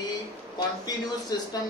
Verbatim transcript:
the continuous system